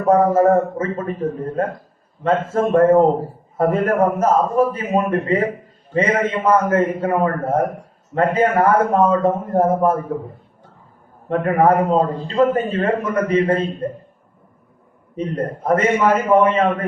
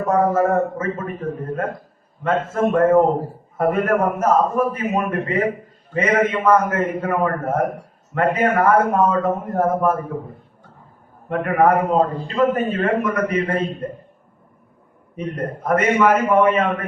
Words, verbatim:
பாடங்களை குறிப்பிட்டு சொல்லியில மற்றும் பயோ அதுல வந்து அறுபத்தி மூன்று பேர் மேலதிகமாக அங்கே இருக்கணும் என்றால் மற்ற நாலு மாவட்டமும் இதால் பாதிக்கப்படும். மற்ற நாலு மாவட்டம் இருபத்தஞ்சு பேர் முன்ன தீவிர இல்லை இல்லை அதே மாதிரி பவனியாவுக்கு